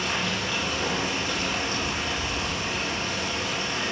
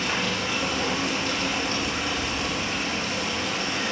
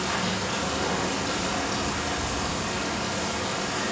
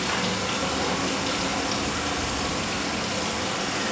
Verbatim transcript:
(no speech)